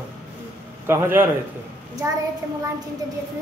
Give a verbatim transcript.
कहाँ जा रहे थे? जा रहे थे मुलायम सिंह के